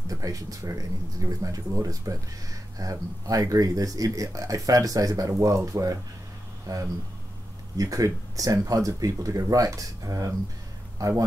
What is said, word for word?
the patients for anything to do with magical orders, but um, I agree. There's, it, it, I fantasize about a world where um, you could send pods of people to go, right, um, I want